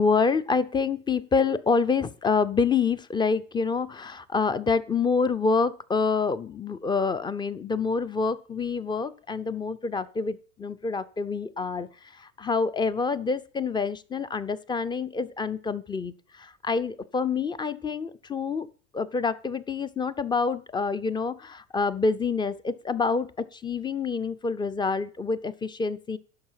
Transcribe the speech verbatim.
world, I think people always uh, believe, like, you know, uh, that more work uh, w- uh, I mean, the more work we work and the more productive it, productive we are. However, this conventional understanding is incomplete. I For me, I think true uh, productivity is not about uh, you know uh, busyness. It's about achieving meaningful result with efficiency,